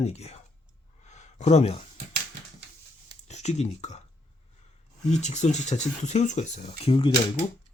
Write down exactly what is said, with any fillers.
얘기예요. 그러면 수직이니까 이 직선 식 자체를 또 세울 수가 있어요. 기울기도 알고